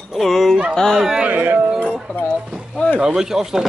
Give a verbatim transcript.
Hallo. Hoi. Hoi. Hou een beetje afstand.